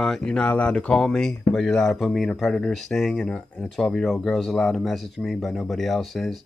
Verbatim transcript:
Uh, you're not allowed to call me, but you're allowed to put me in a predator sting, and a twelve-year-old girl's allowed to message me, but nobody else is.